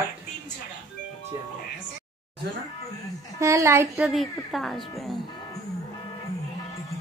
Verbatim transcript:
হ্যাঁ লাইটটা দিয়ে করতে আসবে।